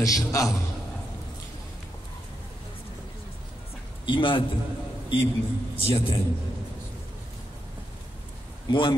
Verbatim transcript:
Ash'ar Imad ibn Ziyadan Mohamed